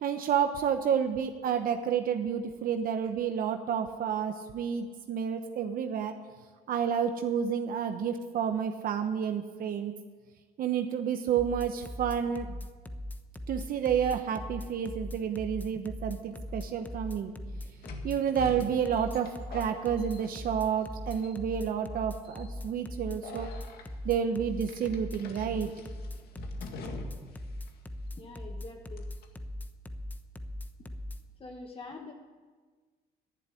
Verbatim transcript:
And shops also will be uh, decorated beautifully, and there will be a lot of uh, sweet smells everywhere. I love choosing a gift for my family and friends, and it will be so much fun to see their happy faces when they receive the something special from me. You know, there will be a lot of crackers in the shops, and there will be a lot of uh, sweets will also they will be distributing, right? Yeah, exactly. So you shared